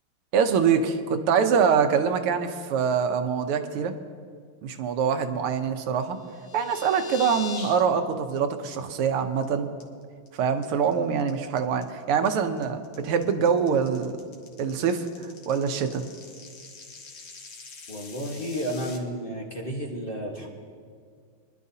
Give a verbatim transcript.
يا صديقي، كنت عايز أكلمك يعني في مواضيع كتيرة. مش موضوع واحد معين يعني بصراحة. يعني أسألك كده عن آرائك وتفضيلاتك الشخصية عامة. فاهم؟ في العموم يعني مش في حاجة معينة. يعني مثلا بتحب الجو ال- الصيف ولا الشتاء؟ والله انا من كاره ال- الحر.